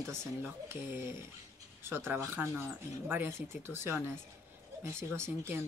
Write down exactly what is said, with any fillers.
en los que yo, trabajando en varias instituciones, me sigo sintiendo